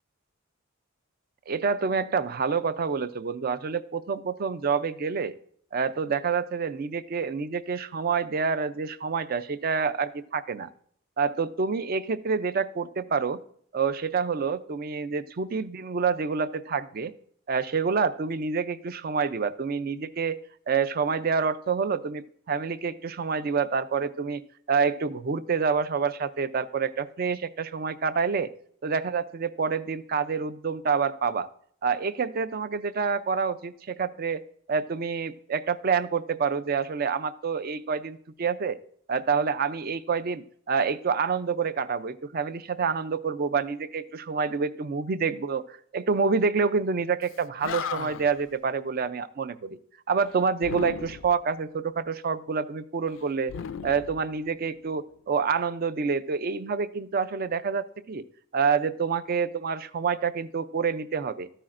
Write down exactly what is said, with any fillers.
এটা তুমি একটা ভালো কথা বলেছো বন্ধু। আসলে প্রথম প্রথম জবে গেলে আহ, তো দেখা যাচ্ছে যে নিজেকে নিজেকে সময় দেওয়ার যে সময়টা সেটা আর কি থাকে না। আহ, তো তুমি এক্ষেত্রে যেটা করতে পারো আহ, সেটা হলো তুমি যে ছুটির দিনগুলা যেগুলাতে থাকবে আহ, সেগুলা তুমি নিজেকে একটু সময় দিবা। তুমি নিজেকে আহ, সময় দেওয়ার অর্থ হলো তুমি ফ্যামিলিকে একটু সময় দিবা, তারপরে তুমি আহ, একটু ঘুরতে যাবা সবার সাথে, তারপরে একটা ফ্রেশ একটা সময় কাটাইলে তো দেখা যাচ্ছে যে পরের দিন কাজের উদ্যমটা আবার পাবা। আহ এক্ষেত্রে তোমাকে যেটা করা উচিত সেক্ষেত্রে আহ, তুমি একটা প্ল্যান করতে পারো যে আসলে আমার তো এই কয়দিন ছুটি আছে, আহ, তাহলে আমি এই কয়দিন আহ, একটু আনন্দ করে কাটাবো, একটু ফ্যামিলির সাথে আনন্দ করব বা নিজেকে একটু সময় দেবো, একটু মুভি দেখবো। একটু মুভি দেখলেও কিন্তু নিজেকে একটা ভালো সময় দেওয়া যেতে পারে বলে আমি মনে করি। আবার তোমার যেগুলো একটু শখ আছে, ছোটখাটো শখ গুলা তুমি পূরণ করলে, আহ, তোমার নিজেকে একটু ও আনন্দ দিলে, তো এইভাবে কিন্তু আসলে দেখা যাচ্ছে কি আহ যে তোমাকে তোমার সময়টা কিন্তু করে নিতে হবে।